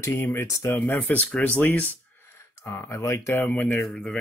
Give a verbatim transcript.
team. It's the Memphis Grizzlies. Uh, I like them when they're the